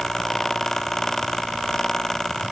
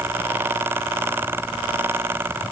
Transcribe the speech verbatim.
(no speech)